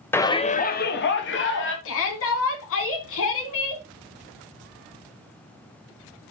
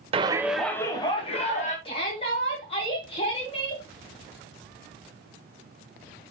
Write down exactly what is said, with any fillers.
ten dollars? Are you kidding me?